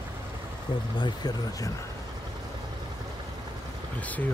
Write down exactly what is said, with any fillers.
Kod majke rođena. Presiva.